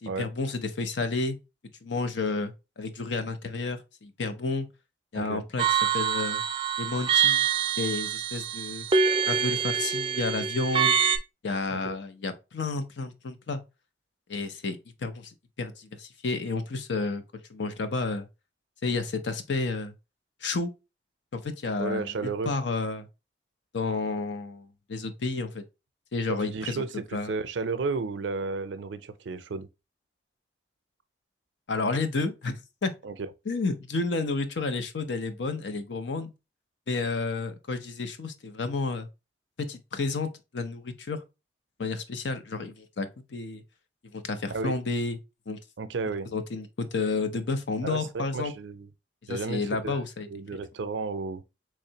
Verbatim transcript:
C'est hyper Ouais. bon, c'est des feuilles salées que tu manges euh, avec du riz à l'intérieur. C'est hyper bon. Il y a un OK. plat qui s'appelle euh, les mantis, des espèces de raviolis farcis à la viande. Il y OK. a, il y a plein, plein, plein de plats. Et c'est hyper bon, c'est hyper diversifié. Et en plus, euh, quand tu manges là-bas, euh, tu sais, il y a cet aspect euh, chaud qu'en fait, il y Ouais, a nulle chaleureux. part euh, dans les autres pays, en fait. Tu sais, Quand genre, tu ils te dis chaude, présentent le c'est plus, plat. heu, chaleureux ou la la nourriture qui est chaude? Alors, les deux. OK. D'une, la nourriture, elle est chaude, elle est bonne, elle est gourmande. Mais euh, quand je disais chaud, c'était vraiment. euh, En fait, ils te présentent la nourriture de manière spéciale. Genre, ils vont te la couper, ils vont te la faire Ah oui. flamber, ils vont te, OK, ils vont te oui. présenter une côte euh, de bœuf en Ah ouais, c'est or, vrai par que moi exemple. j'ai Et ça, j'ai jamais c'est fait là-bas où de ça a été de créé, tu vois. restaurant où